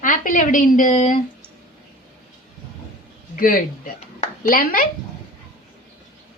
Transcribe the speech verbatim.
Apple എവിടെയുണ്ട്? Good. Lemon